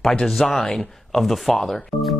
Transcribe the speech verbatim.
by design of the Father.